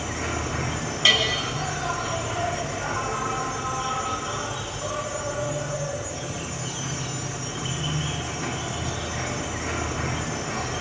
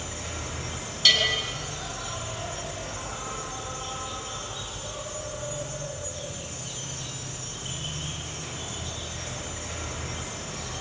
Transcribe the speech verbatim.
(no speech)